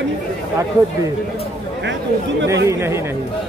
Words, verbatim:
I could be. नहीं नहीं नहीं